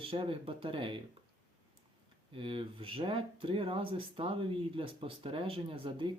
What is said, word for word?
дешевих батарейок. Вже три рази ставив її для спостереження за дикими